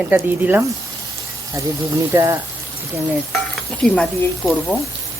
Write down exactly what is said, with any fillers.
এটা দিয়ে দিলাম। আজকে ঘুগনিটা চিকেনের কিমা দিয়েই করব।